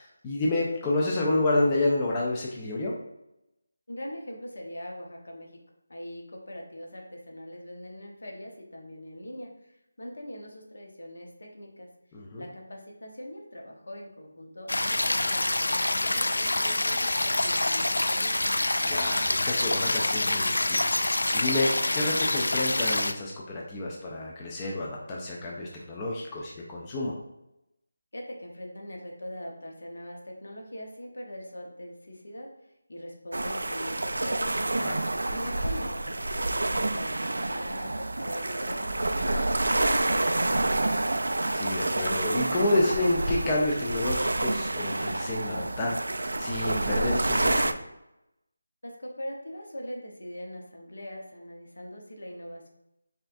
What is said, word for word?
Y dime, ¿conoces algún lugar donde hayan logrado ese equilibrio? Un gran ejemplo sería Oaxaca, México. Ahí cooperativas artesanales venden en ferias y también en línea, manteniendo sus tradiciones técnicas. La Ujú. capacitación y el trabajo en conjunto han hecho que las artesanías contribuyan positivamente al turismo. Ya, el caso de Oaxaca siempre es distinto. Y dime, ¿qué retos se enfrentan esas cooperativas para crecer o adaptarse a cambios tecnológicos y de consumo? Fíjate que enfrentan el reto de adaptarse a nuevas tecnologías sin perder su autenticidad y responden a tendencias locales adaptándose de forma digital. Además, buscan patrocinadores reconocidos y apoyo de gobiernos. Sí, de acuerdo. ¿Y cómo deciden qué cambios tecnológicos o de diseño adaptar sin perder su esencia? Las cooperativas suelen decidir en asambleas, analizando si la innovación